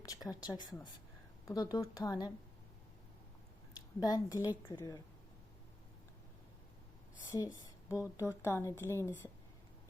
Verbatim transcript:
çıkartacaksınız. Burada dört tane ben dilek görüyorum. Siz bu dört tane dileğinizi